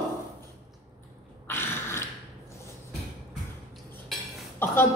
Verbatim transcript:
אחד